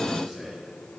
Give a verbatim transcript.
say